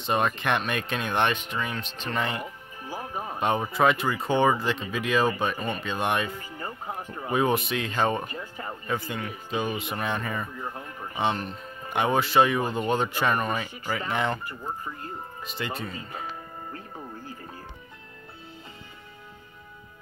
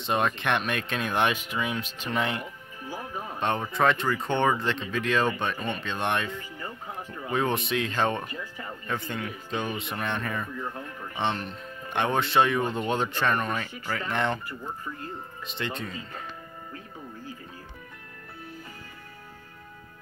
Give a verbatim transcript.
so I can't make any live streams tonight. But I will try to record like a video, but it won't be live. We will see how everything goes around here. Um, I will show you the weather channel right, right now. Stay tuned.